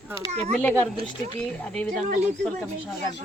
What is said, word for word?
MLA గారి దృష్టికి అదేవిధంగా మున్సిపల్ కమిషనర్ గారి